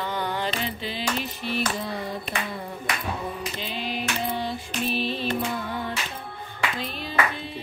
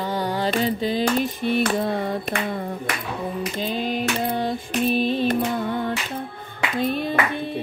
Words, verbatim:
नारद ऋषि गाता ओम जय लक्ष्मी माता।